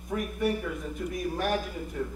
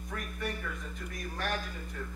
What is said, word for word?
free thinkers and to be imaginative